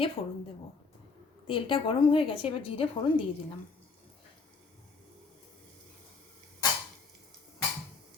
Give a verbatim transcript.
জিরে ফোড়ন দেব। তেলটা গরম হয়ে গেছে, এবার জিরে ফোড়ন দিয়ে দিলাম।